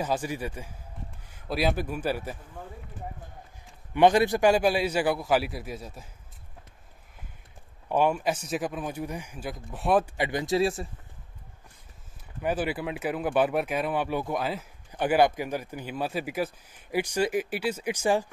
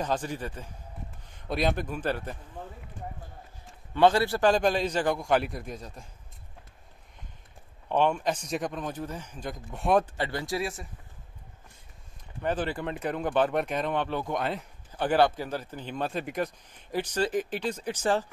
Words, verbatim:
हाजिरी देते और यहाँ पे घूमते रहते हैं। मगरिब से पहले पहले इस जगह को खाली कर दिया जाता है। और हम ऐसी जगह पर मौजूद हैं जो कि बहुत एडवेंचरियस है। मैं तो रिकमेंड करूँगा, बार बार कह रहा हूँ आप लोगों को आएँ अगर आपके अंदर इतनी हिम्मत है, because it's it is it's